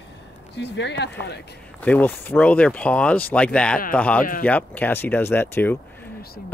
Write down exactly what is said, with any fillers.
She's very athletic. They will throw their paws like that, yeah, to hug. Yeah. Yep, Cassie does that too.